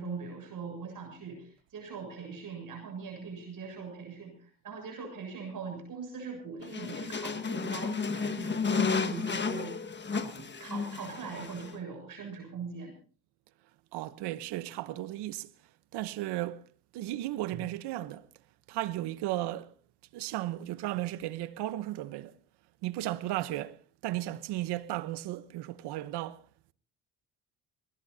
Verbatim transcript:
中，比如说我想去接受培训，然后你也可以去接受培训，然后接受培训以后，公司是鼓励你考最高级的培训，考考出来以后你会有升职空间。哦，对，是差不多的意思。但是英英国这边是这样的，它有一个项目就专门是给那些高中生准备的。你不想读大学，但你想进一些大公司，比如说普华永道。